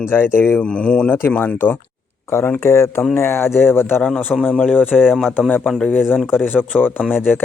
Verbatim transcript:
જાય તેવી હું નથી માનતો, કારણ કે તમને આજે વધારાનો સમય મળ્યો છે, એમાં તમે પણ રિવિઝન કરી શકશો. તમે જે